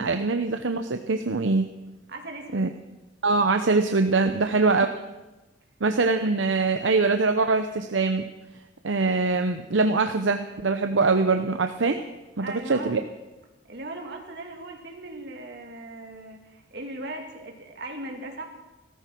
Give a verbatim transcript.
اجنبي داخل مصر كان اسمه ايه؟ عسل اسود. اه عسل اسود، ده ده حلو قوي. مثلا آه، ايوه لا تراجع ولا استسلام. آم، لا مؤاخذة ده بحبه قوي برضو، عارفاه؟ ما اللي اعتقدش هو هتبقى. اللي هو لا مؤاخذة ده اللي هو الفيلم اللي, اللي الولد ايمن ده، صح؟